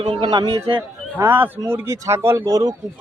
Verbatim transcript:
নামিয়েছে হাঁস মুরগি ছাগল গরু